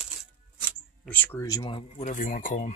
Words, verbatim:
or screws, you want, whatever you want to call them.